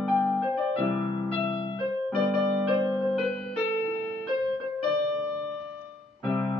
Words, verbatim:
(no speech)